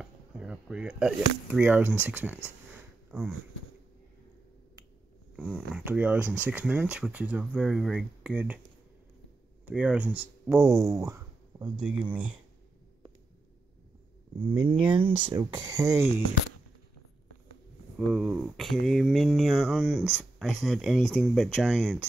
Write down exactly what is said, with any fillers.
Three, uh, yeah, three hours and six minutes. Um, three hours and six minutes, which is a very, very good. Three hours and whoa, what did they give me? Minions, okay. Okay, minions. I said anything but giant.